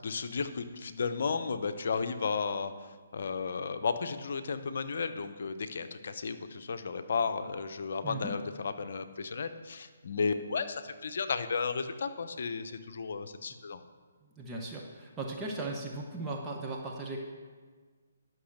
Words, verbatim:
De se dire que finalement, heu, bah, tu arrives à, heu bon après j'ai toujours été un peu manuel donc heu, dès qu'il y a un truc cassé ou quoi que ce soit, je le répare, heu, je avant Mmh mh. d'a de faire appel à un professionnel. Mais ouais, ça fait plaisir d'arriver à un résultat quoi, c'est c'est toujours, heu, satisfaisant. Bien sûr. En tout cas, je te remercie beaucoup de m'avoir par d'avoir partagé